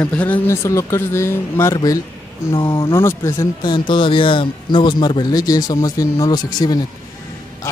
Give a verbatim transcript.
Empezar en estos lockers de Marvel, no, no nos presentan todavía nuevos Marvel Legends, o más bien no los exhiben